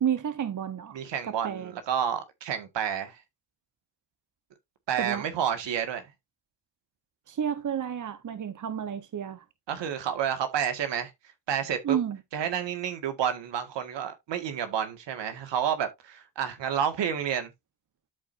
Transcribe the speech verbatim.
มีแค่แข่งบอลเหรอ? มีแข่งบอล กับแปล แล้วก็แข่งแปล แปลจบแล้ว ไม่พอเชียร์ด้วย เชียร์คืออะไรอะ? หมายถึงทำอะไรเชียร์? ก็คือเขา เวลาเขาแปลใช่ไหม แปลเสร็จปุ๊บ อืม จะให้นั่งนิ่ง ๆ ดูบอล บางคนก็ไม่อินกับบอล ใช่ไหม เขาก็แบบ อะ งั้นร้องเพลงโรงเรียน